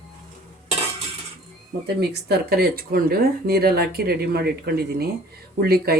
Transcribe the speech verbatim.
ಮತ್ತು ಮಿಕ್ಸ್ ತರಕಾರಿ ಹಚ್ಕೊಂಡು ನೀರಲ್ಲಿ ಹಾಕಿ ರೆಡಿ ಮಾಡಿ ಇಟ್ಕೊಂಡಿದ್ದೀನಿ. ಹುಳ್ಳಿಕಾಯಿ